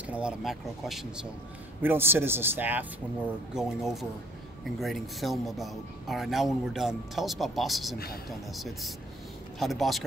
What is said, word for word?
A lot of macro questions, so we don't sit as a staff when we're going over and grading film about, all right, now when we're done, tell us about Boss's impact on this. It's how did Boss